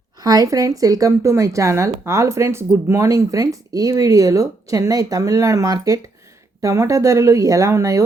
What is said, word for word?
Hi friends, welcome to my channel. All friends, good morning friends. ఈ వీడియోలో Chennai Tamil Nadu market టమాటా ధరలు ఎలా ఉన్నాయో